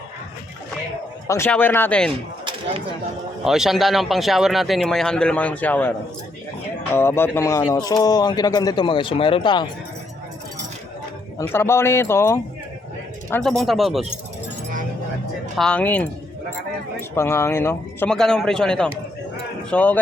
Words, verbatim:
Pang shower natin. O, isang daan ang pang shower natin, yung may handle mga shower. O, about ng mga ano. So, ang kinaganda ito mga guys, so mayroon ta. Ang trabaho nito, ano ito bang trabaho boss? Hangin. Panghangin, no? So, magkano ang presyo nito? So,